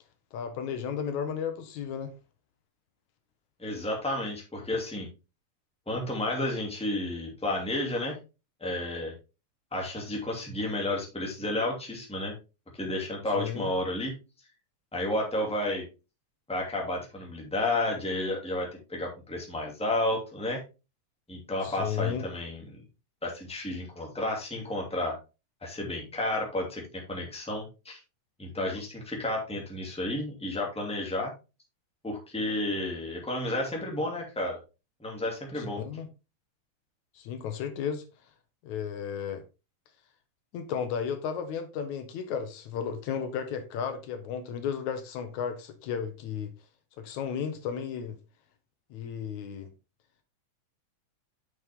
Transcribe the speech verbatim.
Tá planejando da melhor maneira possível, né? Exatamente, porque assim, quanto mais a gente planeja, né, é, a chance de conseguir melhores preços ela é altíssima, né? Porque deixando para a última Sim. hora ali, aí o hotel vai, vai acabar a disponibilidade, aí já já vai ter que pegar com preço mais alto, né? Então a passagem Sim. também vai ser difícil de encontrar. Se encontrar, vai ser bem cara, pode ser que tenha conexão. Então a gente tem que ficar atento nisso aí e já planejar, porque economizar é sempre bom, né, cara? Economizar é sempre bom. Sim. Sim, com certeza. É, Então, daí eu tava vendo também aqui, cara, você falou, tem um lugar que é caro, que é bom também, dois lugares que são caros, que, que, é- que- só que são lindos também, e,